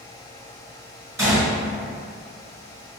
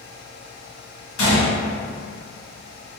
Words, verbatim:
(no speech)